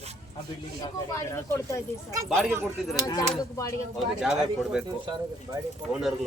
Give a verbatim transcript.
ಬಾಡಿಗೆ ಕೊಡ್ತಿದ್ರೆ ಜಾಗ ಕೊಡ್ಬೇಕು ಓನರ್ಗಳು